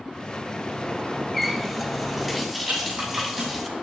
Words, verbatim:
(no speech)